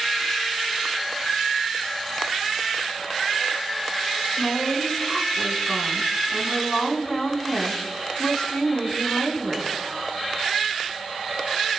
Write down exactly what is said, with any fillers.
Mary's hat was gone, and her long brown hair was green and legless.